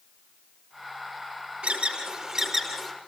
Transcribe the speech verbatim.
(no speech)